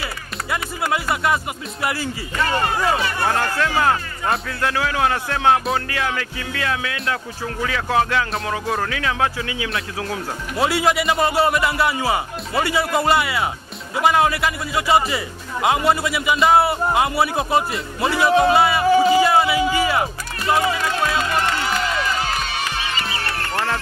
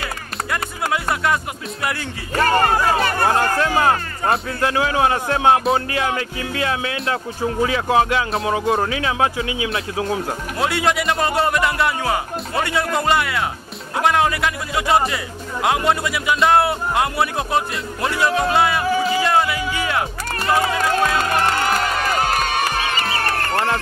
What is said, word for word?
Yaani sisi tumemaliza kazi kwa siku ya lingi. Wanasema wapinzani wenu wanasema bondia amekimbia ameenda kuchungulia kwa waganga Morogoro. Nini ambacho ninyi mnakizungumza? Mourinho hajaenda Morogoro, amedanganywa. Mourinho yuko Ulaya. Ndio maana haonekani kwenye chochote. Hamuoni kwenye mtandao, hamuoni kokote. Mourinho yuko Ulaya, ukijao anaingia. Tutaona tena kwa airport.